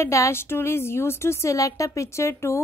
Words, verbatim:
dash tool is used to select a picture to